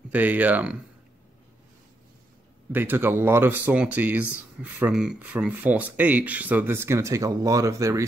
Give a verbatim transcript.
they um, they took a lot of sorties from from Force H, so this is going to take a lot of their